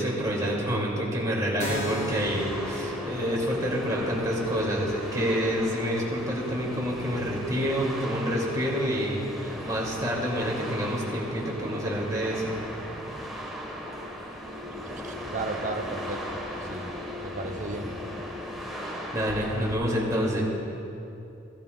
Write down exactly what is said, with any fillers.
improvisar en otro momento en que me relaje, porque ahí eh, es fuerte recordar tantas cosas, que si me disculpas yo también como que me retiro, tomo un respiro y más tarde, mañana que tengamos tiempito, podemos hablar de eso. Claro, claro, perfecto, sí, me parece bien. Dale, nos vemos entonces.